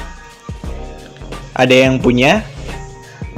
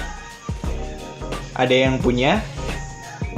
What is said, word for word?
Ada yang punya?